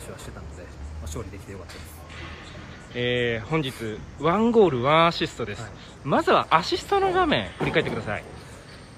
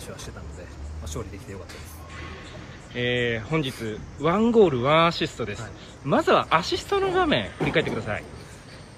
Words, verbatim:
はしてたので、まあ、勝利できてよかったです。えー、本日ワンゴールワンアシストです、はい、まずはアシストの場面振り返ってください。